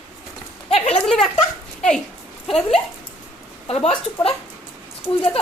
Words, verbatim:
এ ফেলে দিলি ব্যাগটা, এই ফেলে দিলি, তাহলে বস চুপ করে, স্কুল যেতে